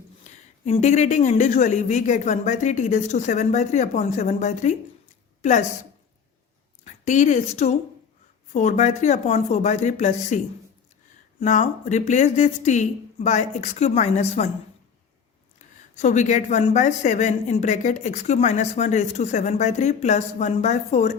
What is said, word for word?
Integrating individually, we get one by three t raised to seven by three upon seven by three plus t raised to four by three upon four by three plus c. Now replace this t by x cube minus one. So we get one by seven in bracket x cube minus one raised to seven by three plus one by four